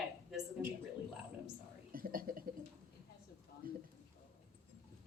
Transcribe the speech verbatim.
Okay, this is going to be really loud, I'm sorry. It has a volume control.